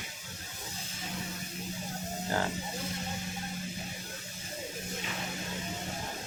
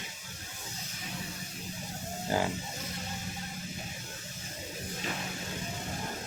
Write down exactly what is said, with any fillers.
Yan.